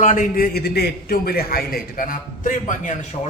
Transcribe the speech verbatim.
ാണ് ഇതിന്റെ ഏറ്റവും വലിയ ഹൈലൈറ്റ്. കാരണം അത്രയും ഭംഗിയാണ് ഷോൾ